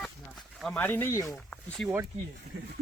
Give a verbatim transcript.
અમારી નહીં, એવું किसी और की है।